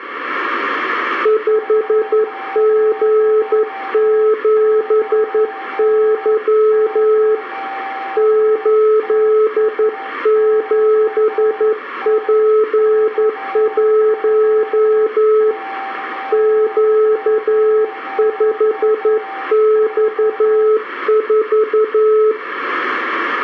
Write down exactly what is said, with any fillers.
(no speech)